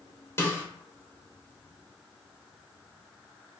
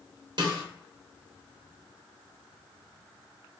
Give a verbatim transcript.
(no speech)